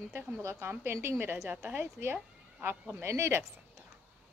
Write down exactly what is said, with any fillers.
तक हम लोग का काम पेंटिंग में रह जाता है, इसलिए आप हमें नहीं रख सकता।